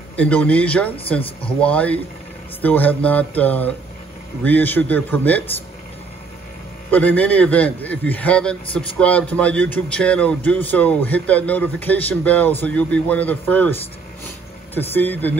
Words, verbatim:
Indonesia, since Hawaii still have not uh, reissued their permits. But in any event, if you haven't subscribed to my YouTube channel, do so. Hit that notification bell so you'll be one of the first to see the